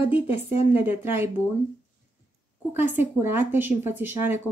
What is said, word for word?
Dite semne de trai bun, cu case curate și înfățișare